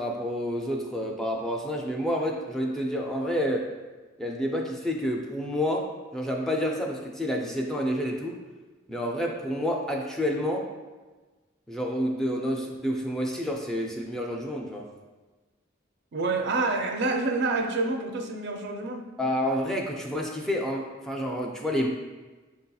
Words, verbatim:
par rapport aux autres, euh, par rapport à son âge. Mais moi, en fait, j'ai envie de te dire, en vrai, il euh, y a le débat qui se fait que pour moi, genre, j'aime pas dire ça parce que tu sais, il a dix-sept ans, il est jeune et tout. Mais en vrai, pour moi, actuellement, genre, de, de, de ce mois-ci, genre, c'est c'est le meilleur joueur du monde, tu vois. Ouais, ah, là, là, là, actuellement, pour toi, c'est le meilleur joueur du monde? Bah, en vrai, quand tu vois ce qu'il fait, en- enfin, genre, tu vois, les,